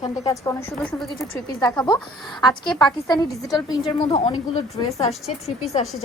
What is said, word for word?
এখান থেকে আজকে অনেক সুন্দর সুন্দর কিছু থ্রি পিস দেখাবো। আজকে পাকিস্তানি ডিজিটাল প্রিন্টের মধ্যে অনেকগুলো ড্রেস আসছে, থ্রি পিস আসছে।